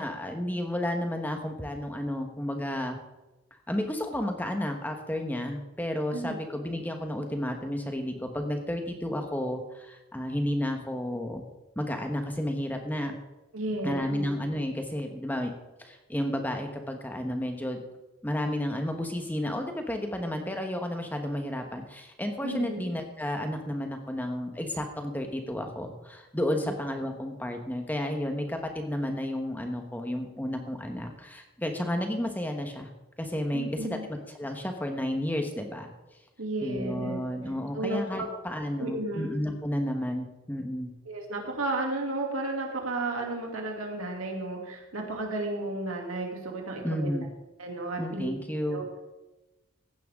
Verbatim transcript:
Ah, hindi wala naman na akong planong ano, kumbaga, ah, may gusto ko pang magkaanak after niya, pero sabi Mhm. ko binigyan ko ng ultimatum yung sarili ko, 'pag nag-thirty two ako, ah, hindi na ako mag-aanak kasi mahirap na. Marami Yes. ng ano, eh, kasi 'di ba, yung babae kapagka ano medyo marami ng ano, mabusisi na, although pupuwede pa naman pero ayoko na masyadong mahirapan. And fortunately Mhm. nagkaanak naman ako ng eksaktong thirty two ako, doon sa pangalawa kong partner. Kaya ayun, may kapatid naman na yung ano ko, yung una kong anak. Kaya tsaka naging masaya na siya, kasi may kasi dati Mhm. mag-isa lang siya for nine years 'di ba? Yes. Iyon, oo, So, kaya kahit napaka paano mm, mm. napunan naman, mm. Yes, napaka-ano 'no, parang napaka-ano mo talagang nanay 'no, napakagaling mong nanay. Gusto kitang i-commend Mhm. 'no at Hmm, binigay thank mo you.